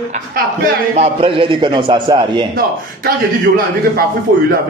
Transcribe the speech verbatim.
Mais après, j'ai dit que non, ça sert à rien. Non, quand je dis violent, je dis que parfois il faut hurler.